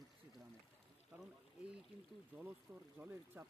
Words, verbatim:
হচ্ছে গ্রামে, কারণ এই কিন্তু জলস্তর জলের চাপ